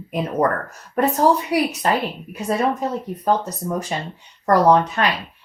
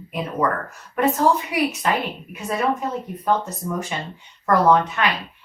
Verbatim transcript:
in order. But it's all very exciting because I don't feel like you felt this emotion for a long time.